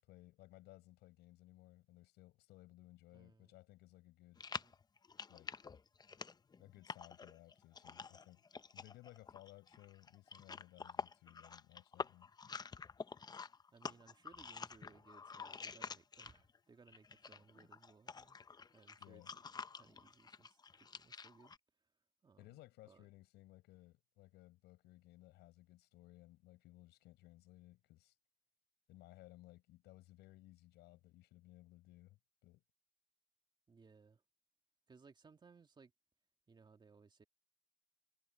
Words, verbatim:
play, like my dad doesn't play games anymore, and they're still still able to enjoy it, which I think is like a good, like a good sign for the adaptation. I think they did like a Fallout show recently. I heard that was good too, but I didn't watch that one. I mean, I'm sure the games are really good, so they gotta make them. They gotta make the film good as well. I'm sure yeah. it's kind of easy since the game is so good. Um, it is like frustrating uh, seeing like a like a book or a game that has a good story and like people just can't translate it, because in my head I'm like, that was a very easy job that you should have been able to do. But yeah, because like sometimes, like, you know how they always say